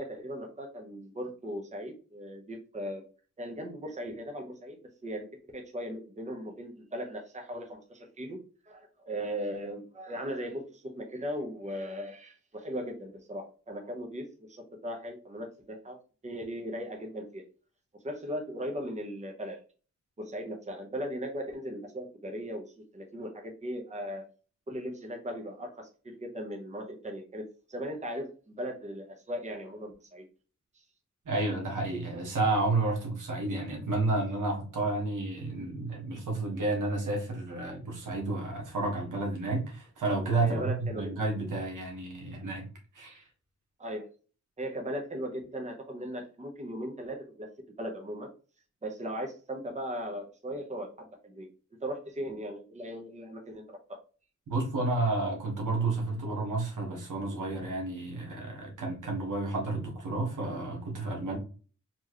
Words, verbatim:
تقريبا رحتها كان بورتو سعيد. آه، دي في يعني جنب بورسعيد، هي تبع بورسعيد بس يعني بتبعد شويه بينهم وبين البلد نفسها حوالي خمستاشر كيلو. آه، هي عامله زي بورتو السخنه كده و- وحلوه جدا بصراحه كمكان نظيف، والشط بتاعها حلو، حمامات سباحه، الدنيا دي رايقه جدا فيها، وفي نفس الوقت قريبه من البلد. بورسعيد نفسها البلد هناك بقى تنزل الاسواق التجاريه والسوق الثلاثين والحاجات دي. آه، كل اللبس هناك بقى بيبقى ارخص كتير جدا من المناطق التانيه. كانت زمان انت عارف بلد الاسواق يعني عموما بورسعيد. ايوه ده حقيقي، بس انا عمري ما رحت بورسعيد، يعني اتمنى ان انا احطها يعني بالفتره الجايه ان انا اسافر بورسعيد واتفرج على البلد هناك. فلو كده هي هتبقى بلد حلوه جدا. الجايد بتاعي يعني هناك. ايوه، هي كبلد حلوه جدا، هتاخد منك ممكن يومين ثلاثه تبقى لفيت البلد عموما. بس لو عايز تستمتع بقى شويه تقعد حبه حلوين. انت رحت فين يعني؟ ايه الأيام- إيه الاماكن اللي انت رحتها؟ بص انا كنت برضو سافرت بره مصر بس وانا صغير يعني، آه، كان كان بابايا بيحضر الدكتوراه فكنت في المانيا.